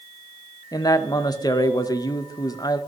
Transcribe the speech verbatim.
In that monastery was a youth whose